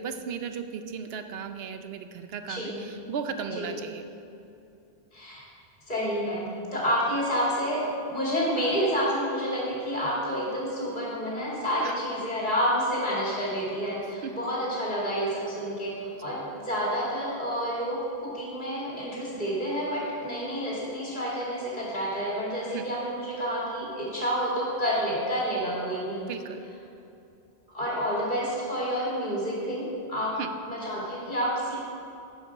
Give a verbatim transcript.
बस मेरा जो किचन का काम है, जो मेरे घर का काम है, वो खत्म होना चाहिए। सही है। तो आपके हिसाब से मुझे मेरे हिसाब से तो मुझे लग रही थी आप तो एकदम सुपर वुमन हैं, सारी चीज़ें आराम से मैनेज कर लेती हैं। बहुत अच्छा लगा ये सब सुन के और ज़्यादातर अ, लोग कुकिंग में इंटरेस्ट देते हैं बट नई-नई रेसिपीज़ ट्राई करने से कतराते हैं। बट जैसे कि आपने मुझे कहा कि इच्छा हो तो कर ले कर लेगा कोई भी। बिल्कुल। और all the best for your music thing. आप मैं चाहती हूँ कि आप सी